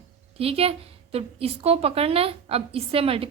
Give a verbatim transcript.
ठीक है, तो इसको पकड़ना है, अब इससे मल्टीप्लाई